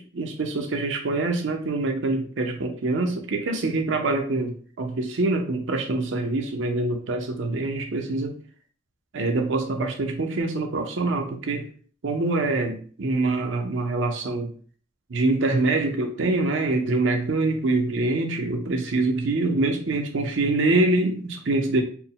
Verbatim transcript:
as pessoas que a gente conhece, né, tem um mecânico que é de confiança, porque que, assim, quem trabalha com oficina, com, prestando serviço, vendendo peça também, a gente precisa é, depositar bastante confiança no profissional, porque como é uma, uma relação de intermédio que eu tenho, né, entre o mecânico e o cliente, eu preciso que os meus clientes confiem nele, os clientes dele